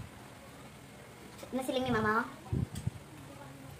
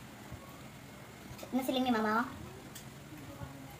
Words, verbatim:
Nasiling ni mama.